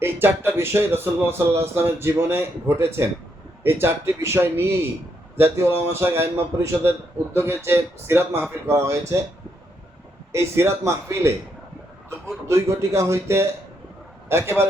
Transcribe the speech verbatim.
এই চারটা বিষয় রাসূলুল্লাহ সাল্লাল্লাহু আলাইহি ওয়াসাল্লামের জীবনে ঘটেছেন। এই চারটি বিষয় নিয়েই জাতীয় উলামা শাখ আইম্মা পরিষদের উদ্যোগে যে সিরাত মাহফিল করা হয়েছে, এই সিরাত মাহফিলে দুপুর দুই ঘটিকা হইতে একেবারে